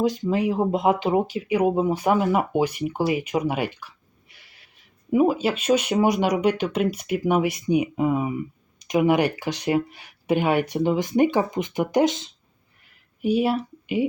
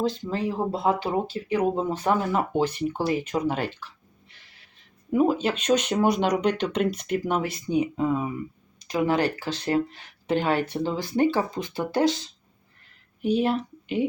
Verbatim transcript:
Ось ми його багато років і робимо саме на осінь, коли є чорна редька. Ну, якщо ще можна робити, в принципі, навесні, е, чорна редька ще зберігається до весни, капуста теж є. І